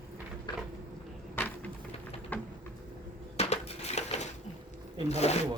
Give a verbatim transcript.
เป็นพลังหัว